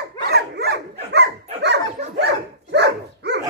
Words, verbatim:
(no speech)